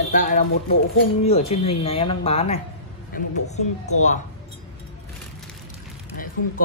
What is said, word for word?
Hiện tại là một bộ khung như ở trên hình này em đang bán này, một bộ khung cò. Đấy, khung cò